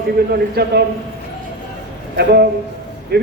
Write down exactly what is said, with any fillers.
বিভিন্ন নির্যাতন এবং